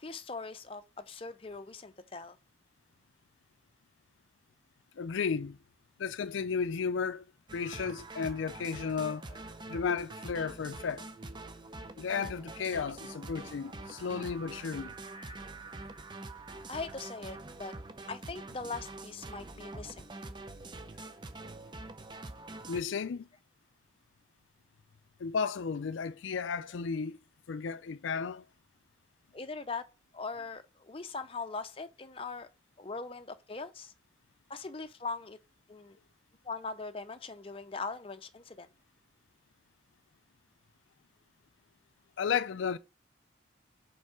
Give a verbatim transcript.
few stories of absurd heroism to tell. Agreed. Let's continue with humor, patience, and the occasional dramatic flair for effect. The end of the chaos is approaching, slowly but surely. I hate to say it, but I think the last piece might be missing. Missing? Impossible. Did IKEA actually forget a panel? Either that or we somehow lost it in our whirlwind of chaos, possibly flung it in into another dimension during the Allen Wrench incident. I like the